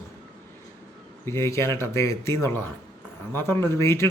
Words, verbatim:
വിജയിക്കാനായിട്ട് അദ്ദേഹം എത്തി എന്നുള്ളതാണ്. മാത്രമല്ല ഒരു വെയിറ്റ്